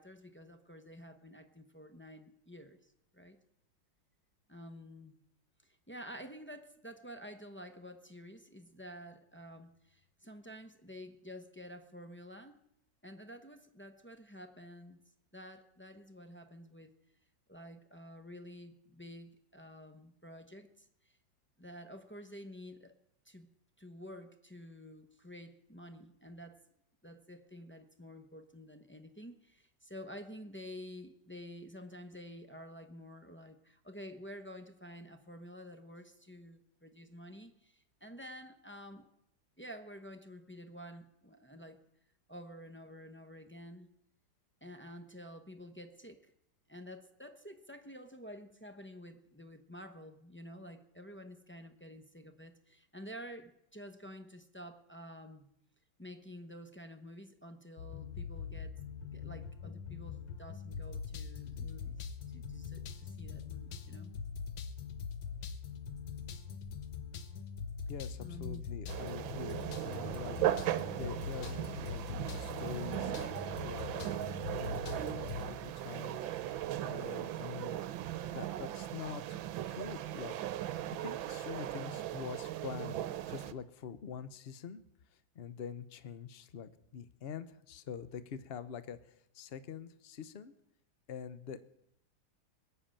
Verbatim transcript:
actors because, of course, they have been acting for nine years, right? Um, yeah, I think that's that's what I don't like about series is that um, sometimes they just get a formula, and that was that's what happens. That that is what happens with like uh, really big um, projects. That of course they need to to work to create money, and that's that's the thing that it's more important than anything. So I think they they sometimes they are like more like, okay, we're going to find a formula that works to produce money, and then um, yeah, we're going to repeat it one like over and over and over again and, until people get sick. And that's that's exactly also what it's happening with with Marvel. You know, like everyone is kind of getting sick of it, and they're just going to stop um, making those kind of movies until people get, get like until people doesn't go to the movies to, to, to see that movie. You know. Yes, absolutely. I agree. Like, they, they are stories. That's not like Stranger Things was planned just like for one season and then changed like the end so they could have like a second season, and the,